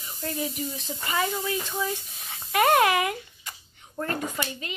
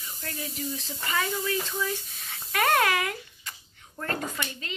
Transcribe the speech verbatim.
We're gonna do surprise away toys, and we're gonna do funny videos.